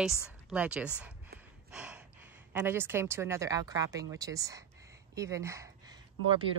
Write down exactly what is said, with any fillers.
ledges. And I just came to another outcropping, which is even more beautiful.